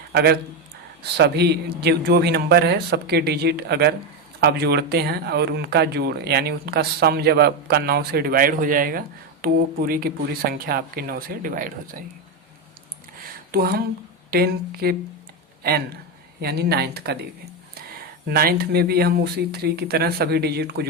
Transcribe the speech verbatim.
अगर सभी जो जो भी नंबर है सबके डिजिट अगर आप जोड़ते हैं और उनका जोड़ यानी उनका सम जब आपका नौ से डिवाइड हो जाएगा तो वो पूरी की पूरी संख्या आपकी नौ से डिवाइड हो जाएगी। तो हम टेन के एन यानी नाइन्थ का देखें। नाइन्थ में भी हम उसी थ्री की तरह सभी डिजिट को